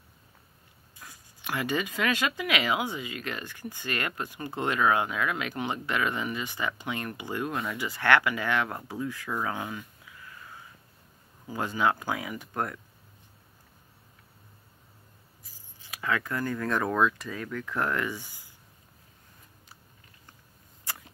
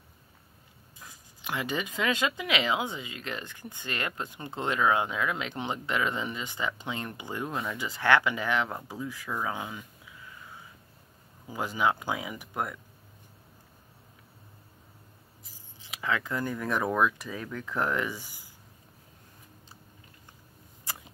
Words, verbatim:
I did finish up the nails, as you guys can see. I put some glitter on there to make them look better than just that plain blue, and I just happened to have a blue shirt on. Was not planned, but I couldn't even go to work today because